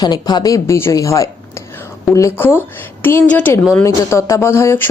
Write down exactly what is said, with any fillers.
আনুষ্ঠানিকভাবে বিজয়ী হয়। উল্লেখ্য, তিন জোটের মনোনীত তত্ত্বাবধায়ক